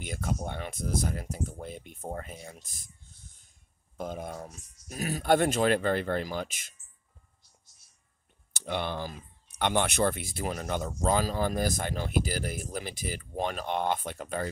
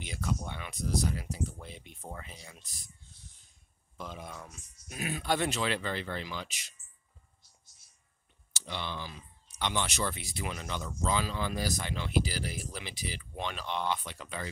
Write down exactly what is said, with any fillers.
be a couple ounces. I didn't think to weigh it beforehand. But um, I've enjoyed it very, very much. Um, I'm not sure if he's doing another run on this. I know he did a limited one-off, like a very